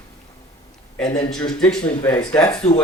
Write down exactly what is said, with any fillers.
And then jurisdictionally based, that's the way